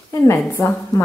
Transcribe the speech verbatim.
e mezza